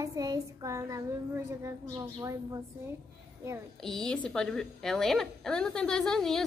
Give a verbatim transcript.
Essa é a escola na minha, vou jogar com a vovó e você e Helena. Isso, pode... Helena? Helena tem dois aninhos.